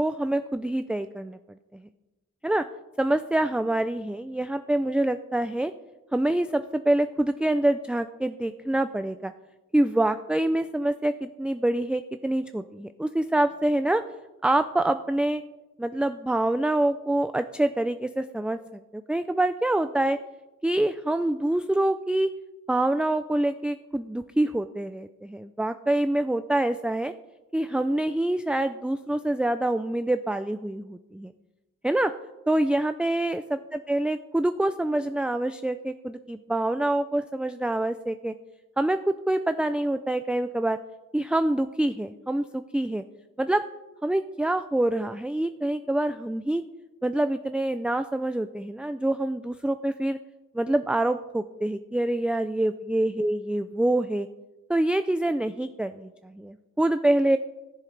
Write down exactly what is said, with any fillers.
वो हमें खुद ही तय करने पड़ते हैं, है ना? समस्या हमारी है, यहाँ पे मुझे लगता है हमें ही सबसे पहले खुद के अंदर झाँक के देखना पड़ेगा कि वाक़ई में समस्या कितनी बड़ी है, कितनी छोटी है। उस हिसाब से है ना आप अपने मतलब भावनाओं को अच्छे तरीके से समझ सकते हो। कई-कभार क्या होता है कि हम दूसरों की भावनाओं को लेके खुद दुखी होते रहते हैं। वाक़ई में होता ऐसा है कि हमने ही शायद दूसरों से ज़्यादा उम्मीदें पाली हुई होती हैं, है ना? तो यहाँ पे सबसे पहले खुद को समझना आवश्यक है, खुद की भावनाओं को समझना आवश्यक है। हमें खुद को ही पता नहीं होता है कई-कभार कि हम दुखी हैं, हम सुखी हैं, मतलब हमें क्या हो रहा है ये कई-कभार हम ही मतलब इतने नासमझ होते हैं ना, जो हम दूसरों पे फिर मतलब आरोप थोपते हैं कि अरे यार ये ये है, ये वो है। तो ये चीज़ें नहीं करनी चाहिए। खुद पहले